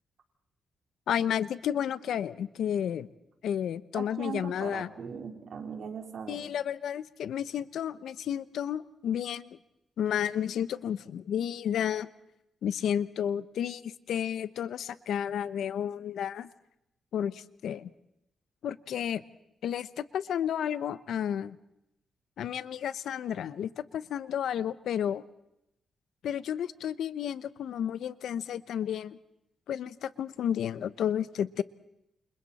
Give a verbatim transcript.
Ay, Magdi, qué bueno que, que eh, tomas Aquí mi ando por llamada. aquí, amiga, ya Sí, sabes. la verdad es que me siento, me siento bien mal, me siento confundida, me siento triste, toda sacada de onda, por este, porque le está pasando algo a, a mi amiga Sandra, le está pasando algo, pero pero yo lo estoy viviendo como muy intensa y también, pues me está confundiendo todo este tema.